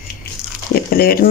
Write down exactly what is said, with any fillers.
ये प्लेट में